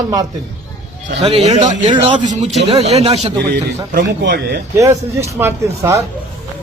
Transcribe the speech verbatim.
ಮಾಡ್ತೀನಿ ಸರ್. ಎರಡು ಎರಡು ಆಫೀಸ್ ಮುಚ್ಚಿದೆ, ಏನ್ ಆಕ್ಷನ್ ತಗೊಳ್ತೀರಿ ಸರ್? ಪ್ರಮುಖವಾಗಿ ಕೇಸ್ ರಿಜಿಸ್ಟರ್ ಮಾಡ್ತೀನಿ ಸರ್.